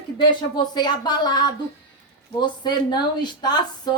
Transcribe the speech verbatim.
que deixa você abalado. Você não está só.